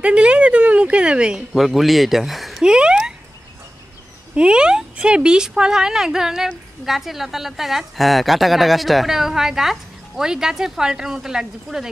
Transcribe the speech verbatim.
দিলেই তো তুমি মুখে দেবে বল গুলি এটা সে বিষ ফল হয় না এক ধরনের গাছের লতা লতা গাছ হ্যাঁ কাটা কাটা গাছটা উপরে হয় গাছ ওই গাছের ফলটার মতো লাগছে পুরো।